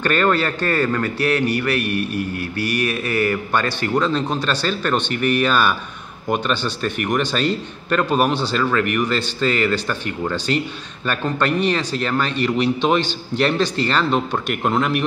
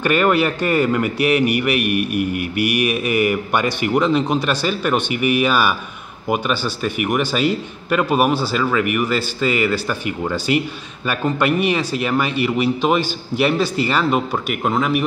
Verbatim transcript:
Creo, ya que me metí en eBay y, y vi eh, varias figuras, no encontré a Cell, pero sí veía otras este, figuras ahí, pero pues vamos a hacer el review de, este, de esta figura, ¿sí? La compañía se llama Irwin Toys. Ya investigando, porque con un amigo